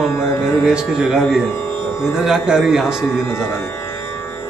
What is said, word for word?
मेरे रेस की जगह भी है, इधर जाके आ रही यहाँ से ये नज़ारा देखते हैं।